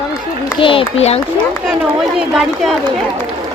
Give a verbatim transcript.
কে প্রিয়াংশু? কেন ওই যে গাড়িতে